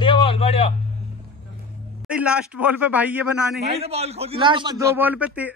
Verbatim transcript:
Ball बढ़िया। Last ball पे भाई ये बनाने हैं, लास्ट दो बॉल पे